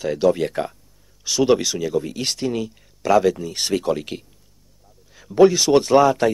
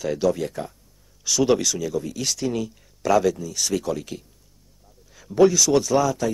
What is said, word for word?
je do vieka. Sudovi sú njegovi istini, pravedni, svikoliki. Bolji su od zlata i